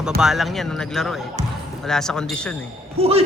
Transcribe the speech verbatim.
Baba lang yan nung naglaro eh. Wala sa kondisyon eh.